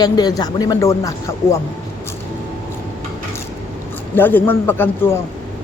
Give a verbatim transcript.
แกงเดือนสามวันนี้มันโดนหนักค่ะอ้วมเดี๋ยวถึงมันประกันตัว